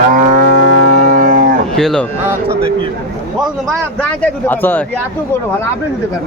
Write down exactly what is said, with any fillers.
কি হলো? আচ্ছা দেখি আচ্ছা এত বড় ভালো আপনি দিতে পারেন